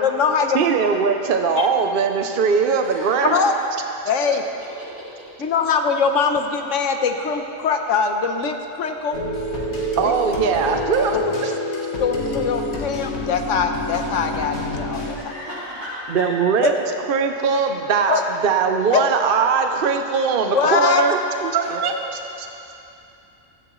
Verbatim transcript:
don't know how you didn't went to the oil industry or the grandma. Hey, you know how when your mamas get mad, they crim, crack, uh, them lips crinkle? Oh, yeah. So, you know, damn, that's how, that's how I got it, y'all. Them lips crinkle, that, that one eye crinkle on the what? corner.